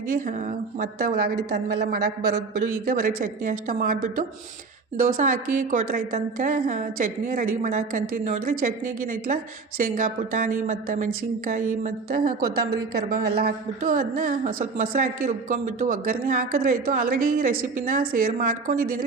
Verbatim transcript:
ಮತ್ತು ಉಳ್ಳಾಗಡ್ಡಿ ತಂದಮೇಲೆ ಮಾಡೋಕ್ಕೆ ಬರೋದು ಬಿಡು. ಈಗ ಬರೀ ಚಟ್ನಿ ಅಷ್ಟೇ ಮಾಡಿಬಿಟ್ಟು ದೋಸೆ ಹಾಕಿ ಕೊಟ್ರೈತಂತೆ ಚಟ್ನಿ ರೆಡಿ ಮಾಡಾಕಂತೀನಿ ನೋಡ್ರಿ. ಚಟ್ನಿಗೆ ಏನೈತಲ್ಲ ಶೇಂಗಾ ಪುಟಾಣಿ ಮತ್ತು ಮೆಣಸಿನ್ಕಾಯಿ ಮತ್ತು ಕೊತ್ತಂಬರಿ ಕರಿಬೇವು ಎಲ್ಲ ಹಾಕಿಬಿಟ್ಟು ಅದನ್ನ ಸ್ವಲ್ಪ ಮೊಸರು ಹಾಕಿ ರುಬ್ಕೊಂಡ್ಬಿಟ್ಟು ಒಗ್ಗರಣೆ ಹಾಕಿದ್ರೆ ಆಯಿತು. ಆಲ್ರೆಡಿ ರೆಸಿಪಿನ ಶೇರ್ ಮಾಡ್ಕೊಂಡಿದ್ದೀನಿ.